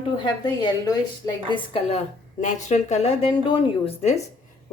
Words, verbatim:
to have the yellowish like this color, natural color, then don't use this.